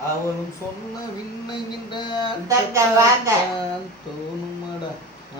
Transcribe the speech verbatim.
அவரும் சொன்ன விண்ணை தோணுமடா